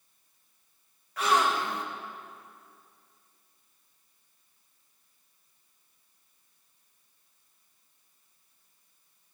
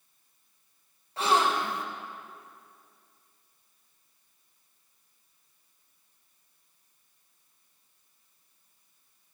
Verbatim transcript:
(no speech)